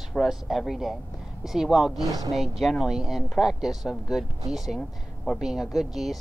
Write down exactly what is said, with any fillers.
for us every day. You see, while geese may generally, in practice of good geesing, or being a good geese,